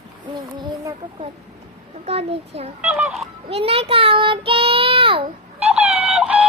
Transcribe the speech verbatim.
อย่างนี้แล้วก็กดแล้วก็ดีเชียววินได้กล่าวแก้ว